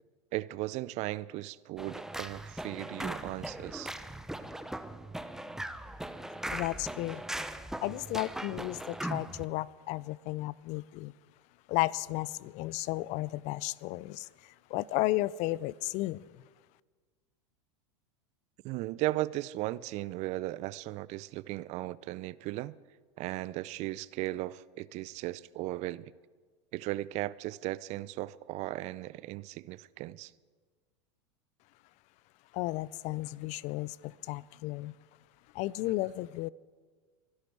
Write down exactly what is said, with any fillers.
It wasn't trying to spoon uh, feed you answers. That's good. I just like movies that try to wrap everything up neatly. Life's messy, and so are the best stories. What are your favorite scenes? Hmm, There was this one scene where the astronaut is looking out a nebula, and the sheer scale of it is just overwhelming. It really captures that sense of awe and insignificance. Oh, that sounds visually spectacular. I do love a good